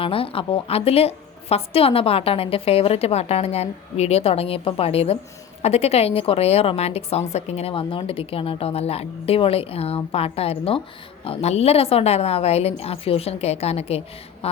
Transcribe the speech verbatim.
ആണ്. അപ്പോൾ അതിൽ ഫസ്റ്റ് വന്ന പാട്ടാണ് എൻ്റെ ഫേവററ്റ് പാട്ടാണ് ഞാൻ വീഡിയോ തുടങ്ങിയപ്പോൾ പാടിയത്. അതൊക്കെ കഴിഞ്ഞ് കുറേ റൊമാൻറ്റിക് സോങ്സ് ഒക്കെ ഇങ്ങനെ വന്നുകൊണ്ടിരിക്കുകയാണ് കേട്ടോ. നല്ല അടിപൊളി പാട്ടായിരുന്നു. നല്ല രസമുണ്ടായിരുന്നു ആ വയലിൻ ആ ഫ്യൂഷൻ കേൾക്കാനൊക്കെ.